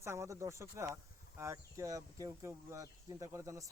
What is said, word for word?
আমাদের দর্শকরা কেউ কেউ চিন্তা করে যেন